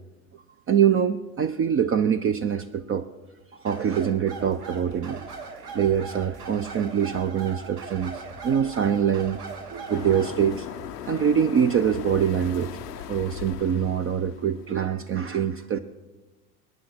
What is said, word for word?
And you know, I feel the communication aspect of hockey doesn't get talked about enough. Players are constantly shouting instructions, you know, sign line with their sticks, and reading each other's body language. A simple nod or a quick glance can change the